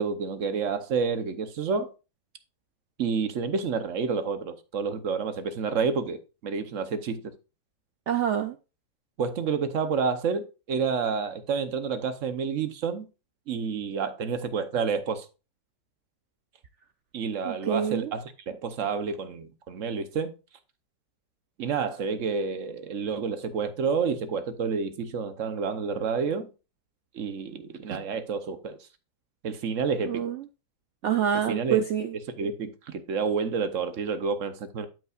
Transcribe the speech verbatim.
algo que no quería hacer, que qué sé yo, y se le empiezan a reír a los otros. Todos los del programa se empiezan a reír porque Mel Gibson hacía chistes. Ajá. Cuestión que lo que estaba por hacer era, estaba entrando a la casa de Mel Gibson y ah, tenía secuestrada a la esposa. Y la, Ok. lo hace, hace que la esposa hable con, con Mel, ¿viste? Y nada, se ve que el loco la secuestró y secuestró todo el edificio donde estaban grabando la radio. Y, y nada, ahí es todo suspenso. El final es épico. Mm. El Ajá, final pues es sí. eso que, viste que te da vuelta la tortilla que vos pensás, bueno,